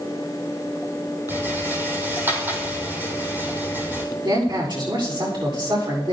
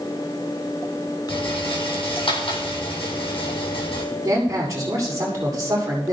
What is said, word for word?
Dan Patch is more susceptible to suffering